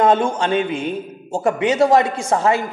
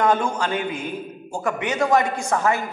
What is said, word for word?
అనేవి ఒక పేదవాడికి సహాయం